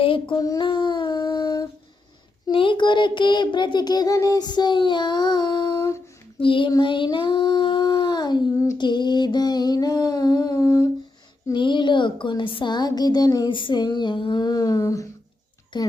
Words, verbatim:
లేకున్నా నీ కొరకే బ్రతికేదనేసయ్యా. ఏమైనా ఇంకేదైనా నీలో కొనసాగిదనేసయ్యా.